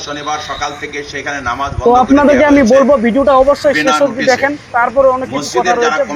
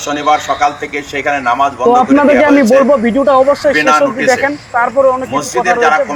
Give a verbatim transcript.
শনিবার সকাল থেকে সেখানে নামাজ বন্ধ। তো আপনাদেরকে আমি বলবো ভিডিওটা অবশ্যই শেষ অবধি দেখেন, তারপরে অনেক কিছু কথা রয়েছে।